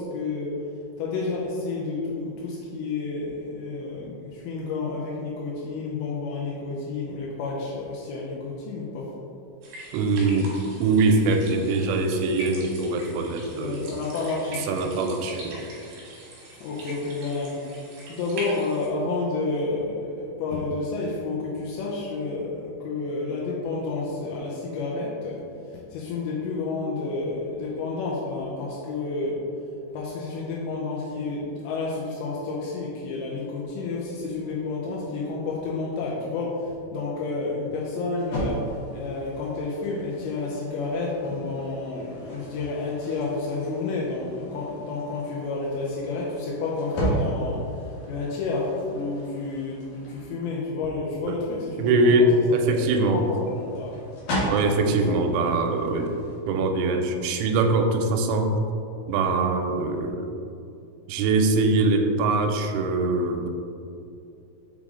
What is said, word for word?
Tu as déjà essayé de tout, tout ce qui est euh, chewing-gum avec nicotine, bonbons à nicotine ou les patchs aussi à nicotine ou pas? euh, Oui, frère, j'ai déjà essayé, mais pour être honnête, euh, ça n'a pas marché. Ok, tout d'abord, euh, avant de parler de ça, il faut que tu saches euh, que la dépendance à la cigarette, c'est une des plus grandes euh, dépendances, hein, parce que parce que c'est une dépendance qui est à la substance toxique, qui est la nicotine, et aussi c'est une dépendance qui est comportementale, tu vois. Donc euh, une personne, euh, quand elle fume, elle tient la cigarette pendant, je dirais, un tiers de sa journée. Donc quand, donc, quand tu veux arrêter la cigarette, tu sais pas quoi faire dans un tiers où tu, tu fumais, tu vois, tu vois le truc. Oui, oui, effectivement. Oui, effectivement, bah, oui. Comment dirais-je, je suis d'accord, de toute façon. Bah, euh, j'ai essayé les patchs, euh,